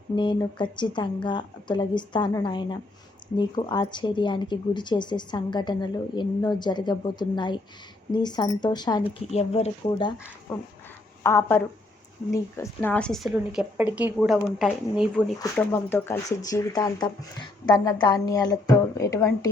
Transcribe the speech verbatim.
నేను ఖచ్చితంగా తొలగిస్తాను నాయనా. నీకు ఆశ్చర్యానికి గురి చేసే సంఘటనలు ఎన్నో జరగబోతున్నాయి. నీ సంతోషానికి ఎవ్వరు కూడా ఆపరు. నీకు నా ఆశీస్సులు నీకు ఎప్పటికీ కూడా ఉంటాయి. నీవు నీ కుటుంబంతో కలిసి జీవితాంతం ధన ధాన్యాలతో ఎటువంటి